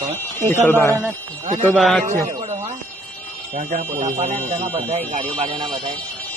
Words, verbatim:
એકલ બાર એકલ બાર છે ક્યાં ક્યાં પોલીસ બધા ગાડીઓ બાડીઓના બધા